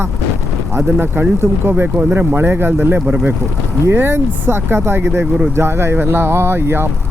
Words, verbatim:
ಅದನ್ನು ಕಣ್ಣು ತುಂಬ್ಕೋಬೇಕು ಅಂದರೆ ಮಳೆಗಾಲದಲ್ಲೇ ಬರಬೇಕು. ಏನು ಸಖತ್ತಾಗಿದೆ ಗುರು ಜಾಗ ಇವೆಲ್ಲ. ಯಪ್ಪ